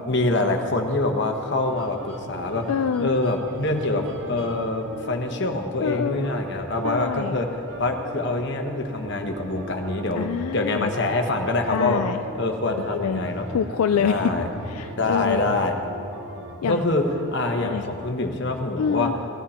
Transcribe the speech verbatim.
มีหลายๆคนที่แบบว่าเข้ามาแบบปรึกษาแบบเออเออแบบเรื่องเกี่ยวกับเอ่อ financial ของตัวเองด้วยนะอะไรเงี้ยแล้วว่าก็คือว่าคือเอาง่ายๆก็คือทำงานอยู่กับวงการนี้เดี๋ยวเดี๋ยวแกมาแชร์ให้ฟังก็ได้ครับว่าเออควรทำยังไงเนาะถูกคนเลยได้ได้ได้ก็คืออ่าอย่างของคุณบิ่มใช่ไหมผมบอกว่า